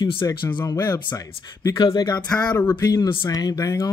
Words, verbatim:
Q sections on websites because they got tired of repeating the same dang on